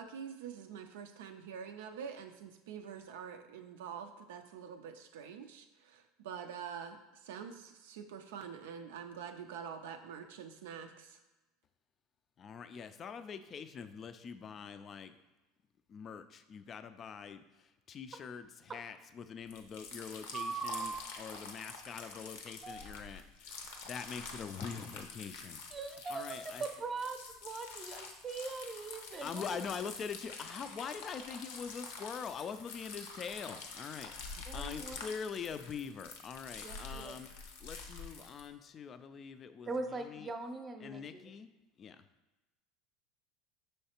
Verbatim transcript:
This is my first time hearing of it, and since beavers are involved, that's a little bit strange, but uh, sounds super fun, and I'm glad you got all that merch and snacks. All right, yeah, it's not a vacation unless you buy like merch. You gotta buy t-shirts, hats with the name of the, your location or the mascot of the location that you're at. That makes it a real vacation. All right, I... I'm, I know, I looked at it too. How, why did I think it was a squirrel? I wasn't looking at his tail. All right. Uh, he's clearly a beaver. All right. Um, let's move on to, I believe it was It was Yoni like Yoni and, and Nikki. Nikki. Yeah.